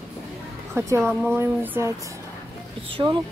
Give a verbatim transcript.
Хотела малым взять печенку.